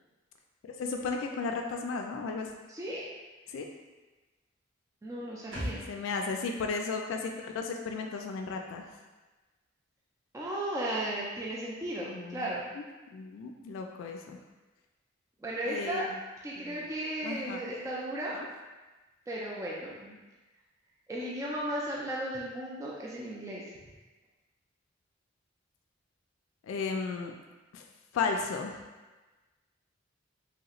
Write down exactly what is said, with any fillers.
Pero se supone que con las ratas más, ¿no? O algo así. ¿Sí? ¿Sí? No, no sabía. Se me hace, sí, por eso casi todos los experimentos son en ratas. Ah, tiene sentido, claro. Ujú, loco eso. Bueno, Eh, esta sí creo que ajá. está dura, pero bueno. El idioma más hablado del mundo es el inglés. Em, falso.